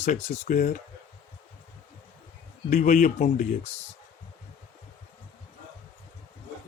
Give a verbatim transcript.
x square dy upon dx.